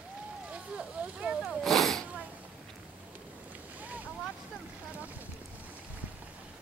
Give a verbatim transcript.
I watched them set up.